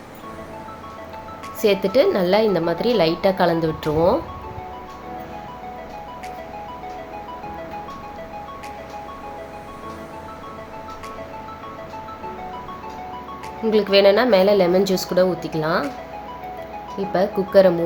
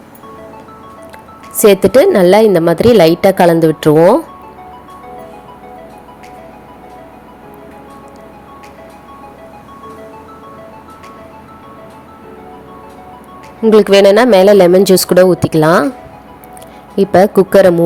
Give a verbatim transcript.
சேர்த்துட்டு நல்லா இந்த மாதிரி லைட்டாக கலந்து விட்டுருவோம். உங்களுக்கு வேணும்னா மேலே லெமன் ஜூஸ் கூட ஊற்றிக்கலாம். இப்போ குக்கரை